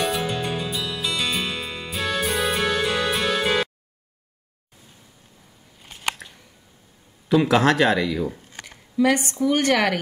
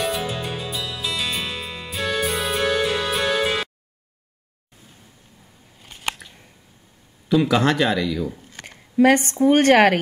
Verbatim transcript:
तुम कहाँ जा रही हो? मैं स्कूल जा रही